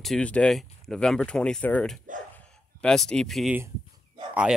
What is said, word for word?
Tuesday, November twenty-third. Best E P I